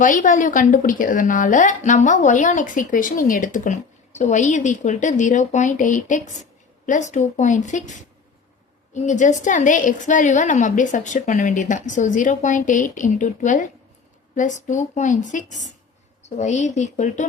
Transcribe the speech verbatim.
y value கண்டுபிடிக்கிறதுனால நம்ம y on x equation இங்கே எடுத்துக்கணும். So y is equal to zero point eight x plus two point six. இங்கே just அந்த x வேல்யூவை நம்ம அப்படியே சப்ஸ்டியூட் பண்ண வேண்டியது தான். So zero point eight into twelve plus two point six. So y is equal to